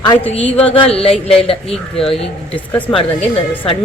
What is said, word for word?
ಆಯ್ತು. ಇವಾಗ ಲೈ ಲೈ ಈಗ ಈಗ ಡಿಸ್ಕಸ್ ಮಾಡ್ದಂಗೆ ಸಣ್ಣ